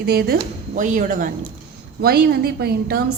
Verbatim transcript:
இதே இது ஒய்யோட வேல்யூ. y வந்து இப்போ இன் டேர்ம்ஸ்